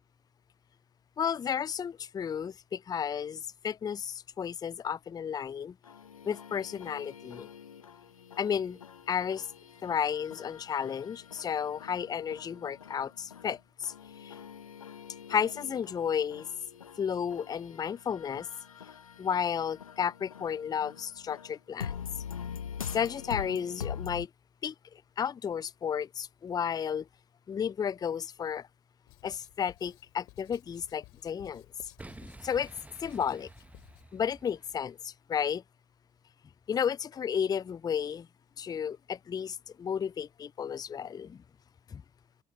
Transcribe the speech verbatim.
Well, there's some truth because fitness choices often align with personality. I mean, Aris thrives on challenge, so high energy workouts fit. Pisces enjoys flow and mindfulness, while Capricorn loves structured plans. Sagittarius might pick outdoor sports, while Libra goes for aesthetic activities like dance. So it's symbolic, but it makes sense, right? You know, it's a creative way to at least motivate people as well.